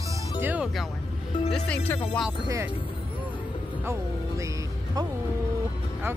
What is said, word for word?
Still going. This thing took a while for hitting. Holy, oh.